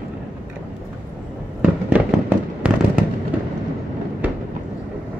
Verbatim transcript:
(no speech)